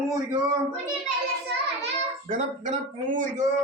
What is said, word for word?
Munguri ko. Ganap, ganap, munguri ko.